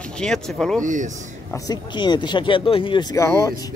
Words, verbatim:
quinhentos, você falou? Isso. A cinco mil e quinhentos. Isso aqui é dois mil esse garrote? Isso.